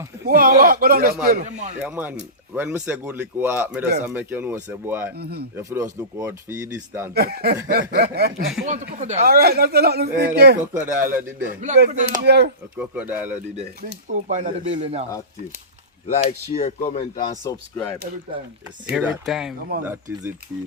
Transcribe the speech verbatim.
What? Go down the scale. Yeah, man. When I say good liquor, I just yeah. make you know, say, boy, mm-hmm. you have to just look out for your distance. You want the crocodile? All right, that's not the speaking. Yeah, the crocodile of the day. The crocodile of the day. Big two pint of the building now. Active. Like, share, comment, and subscribe. Every time. Every that, time. That is it, people.